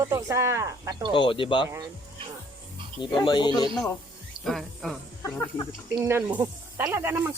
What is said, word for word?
Tuto sa bato. Oh, di ba? Hindi pa mainit. Ah, ah. Tingnan mo. Talaga namang